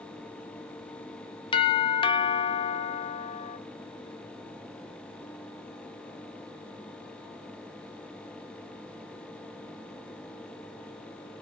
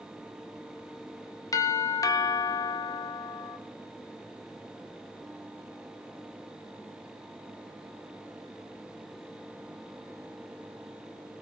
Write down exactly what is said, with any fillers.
(no speech)